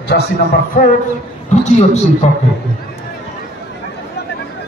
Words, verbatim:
Jersey number four বিটিএফসির পক্ষে।